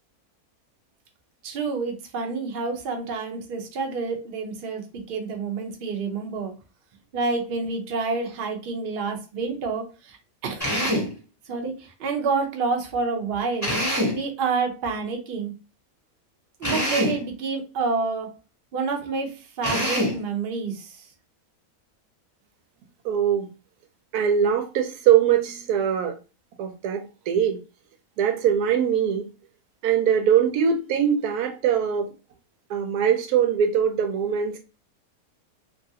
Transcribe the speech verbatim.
True, it's funny how sometimes the struggle themselves became the moments we remember. Like when we tried hiking last winter, sorry, and got lost for a while. We are panicking, but then it became uh, one of my favorite memories. Oh, I laughed so much uh, of that day. That's remind me. And uh, don't you think that uh, a milestone without the moments